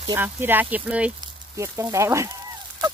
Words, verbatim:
เก็บพี่ดาเก็บเลยเก็บจังแดดวะ